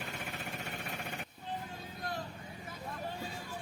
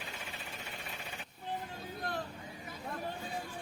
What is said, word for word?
(no speech)